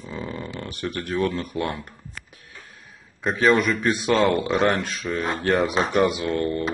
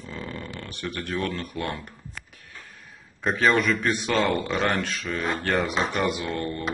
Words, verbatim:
светодиодных ламп. Как я уже писал раньше, я заказывал